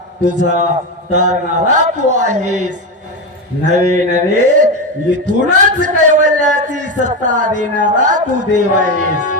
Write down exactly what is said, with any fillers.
तुझा तरणारा तू आहेस. नवे नवे इथूनच कैवल्याची सत्ता देणारा तू देव आहेस.